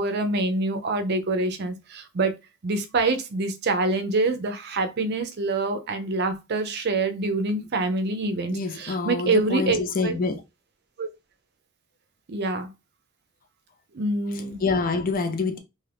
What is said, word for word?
for a menu or decorations. But despite these challenges, the happiness, love, and laughter shared during family events Yes, uh, make all the every points you said exercise. were. Yeah. Mm, Yeah, I do agree with